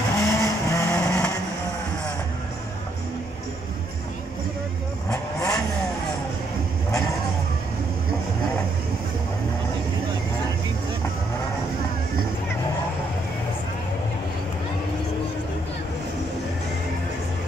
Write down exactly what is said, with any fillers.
(no speech)